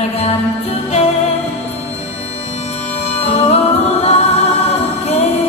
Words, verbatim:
I got him to bed. Oh.